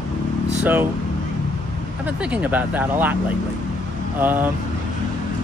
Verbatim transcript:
So I've been thinking about that a lot lately. Um,